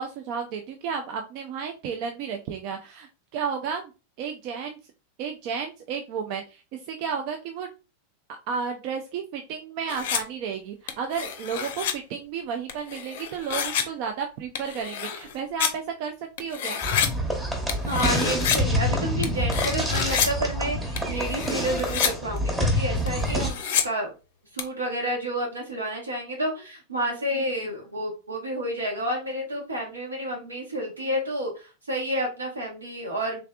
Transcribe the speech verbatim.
सुझाव देती हूँ कि आप अपने वहाँ एक टेलर भी रखिएगा। क्या होगा, एक जेंट्स एक जेंट्स एक वुमेन, इससे क्या होगा कि वो ड्रेस की फिटिंग में आसानी रहेगी। अगर लोगों को फिटिंग भी वहीं पर मिलेगी तो लोग उसको ज्यादा प्रीफर करेंगे। वैसे आप ऐसा कर सकती हो क्या? हाँ ये सही है। अभी तो ये जेंट्स को नहीं लगता, पर मैं लेडीज टेलर जरूर रखवाऊंगी, क्योंकि ऐसा है कि सूट वगैरह जो अपना सिलवाना चाहेंगे तो वहाँ से वो वो भी हो ही जाएगा। और मेरे तो फैमिली में मेरी मम्मी सिलती है, तो सही है, अपना फैमिली और